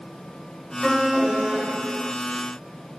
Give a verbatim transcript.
(no speech)